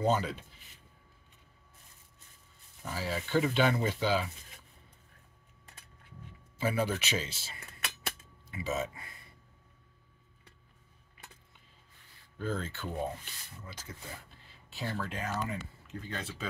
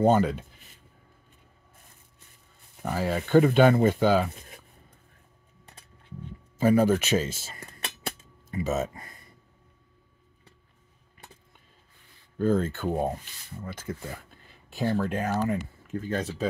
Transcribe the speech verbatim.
wanted. I uh, could have done with uh, another chase, but very cool. Let's get the camera down and give you guys a better